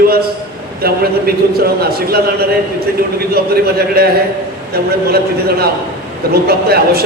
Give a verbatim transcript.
दिवस त्यामुळे आता मिथून सराव नाशिकला जाणार आहे, तिथे निवडणुकीची जबाबदारी माझ्याकडे आहे, त्यामुळे मला तिथे जाणं सर्वप्राप्त आहे आवश्यक